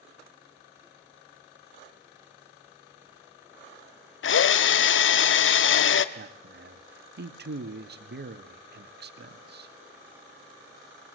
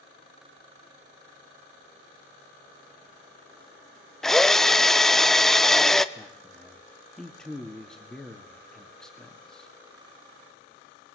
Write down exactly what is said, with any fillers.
After all, he too is merely an expense.